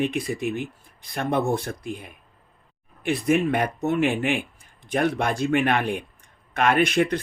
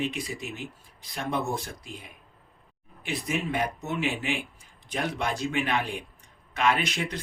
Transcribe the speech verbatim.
की स्थिति भी संभव हो सकती है। इस दिन महत्वपूर्ण निर्णय जल्दबाजी में ना लें। कार्यक्षेत्र